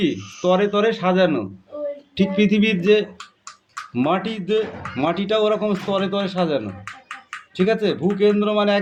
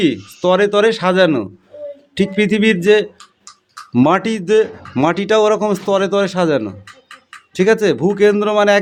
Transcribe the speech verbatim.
স্তরে স্তরে সাজানো, ঠিক পৃথিবীর যে মাটি, যে মাটিটাও ওরকম স্তরে স্তরে সাজানো, ঠিক আছে। ভূকেন্দ্র মানে